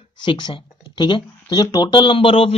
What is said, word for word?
Six है, ठीक है। तो जो टोटल नंबर ऑफ